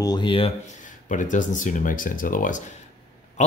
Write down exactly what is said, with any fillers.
here, but it doesn't seem to make sense otherwise.